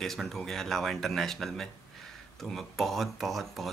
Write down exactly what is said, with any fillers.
Placement हो गया है लावा इंटरनेशनल में। तो मैं बहुत बहुत बहुत